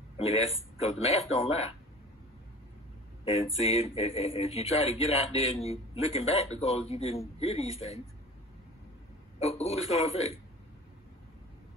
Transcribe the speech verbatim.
I mean, that's because the math don't lie. And see, and, and, and if you try to get out there and you looking back because you didn't hear these things, who is going to affect?